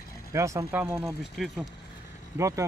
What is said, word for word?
Ja sam tamo na Bistricu doter